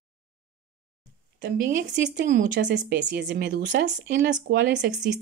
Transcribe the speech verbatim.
También existen muchas especies de medusas en las cuales existen